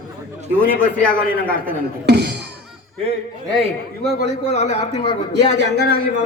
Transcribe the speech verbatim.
ಇವನೇ ಬಸ್ರಿ ಆಗೋ ನಂಗೆ ಆಡ್ತಾನಂತೆ. ಏಯ್ ಇವಾಗ ಒಳಗೆ ಹೋದ ಅಲ್ಲಿ ಆರ್ತಿ ಮಾಡ್ಬೋದು. ಏ ಅದು ಹಂಗನಾಗ್ಲಿ